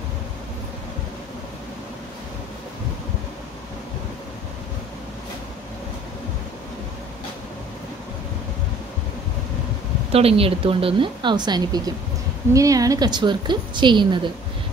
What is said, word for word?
തുടങ്ങിയെടുത്തുകൊണ്ടൊന്ന് അവസാനിപ്പിക്കും. ഇങ്ങനെയാണ് കച്ച് വർക്ക് ചെയ്യുന്നത്.